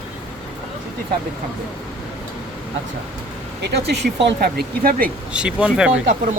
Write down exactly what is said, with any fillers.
সুতি ফ্যাব্রিক থাকবে। আচ্ছা, এটা হচ্ছে শিফন ফ্যাব্রিক। কি ফ্যাব্রিক? Chiffon fabric. কাপড়ের